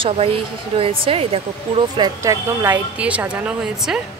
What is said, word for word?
সবাই রয়েছে। এই দেখো পুরো ফ্ল্যাটটা একদম লাইট দিয়ে সাজানো হয়েছে।